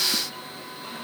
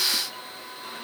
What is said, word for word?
(no speech)